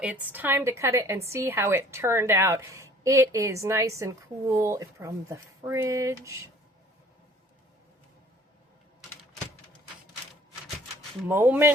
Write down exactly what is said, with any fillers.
It's time to cut it and see how it turned out. It is nice and cool from the fridge. Moment.